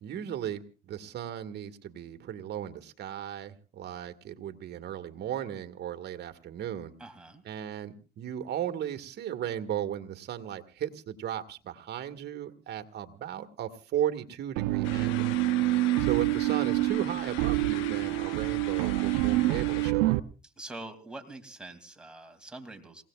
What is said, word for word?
Usually, the sun needs to be pretty low in the sky, like it would be in early morning or late afternoon. Uh huh. And you only see a rainbow when the sunlight hits the drops behind you at about a forty-two degree angle. So if the sun is too high above you, then a rainbow just won't be able to show up. So, what makes sense? Uh, some rainbows